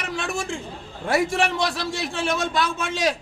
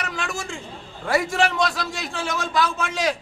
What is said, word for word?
నడువుండ్రి రైతులను మోసం చేసిన వాళ్ళు ఎవరు బాగుపడలే